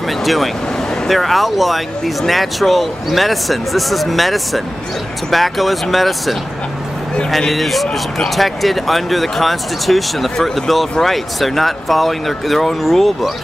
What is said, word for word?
doing? They're outlawing these natural medicines. This is medicine. Tobacco is medicine. And it is, is protected under the Constitution, the, the Bill of Rights. They're not following their, their own rule book.